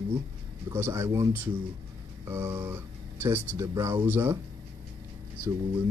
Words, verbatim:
because I want to uh, test the browser. So we will